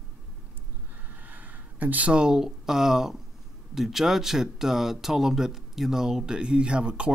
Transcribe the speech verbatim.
And so uh, the judge had uh, told him that, you know, that he have a court